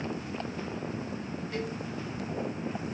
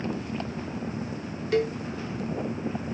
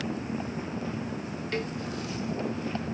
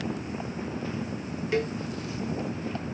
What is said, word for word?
(no speech)